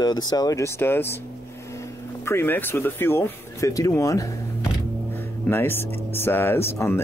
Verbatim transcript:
So the seller just does pre-mix with the fuel, fifty to one. Nice size on the